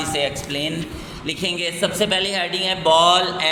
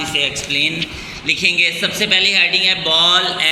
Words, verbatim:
इसे एक्सप्लेन लिखेंगे। सबसे पहले हेडिंग है बॉल